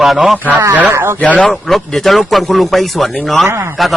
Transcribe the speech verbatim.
เนาะเดี๋ยวเดี๋ยวเราเดี๋ยวจะรบกวนคุณลุงไปอีกส่วนหนึ่งเนาะ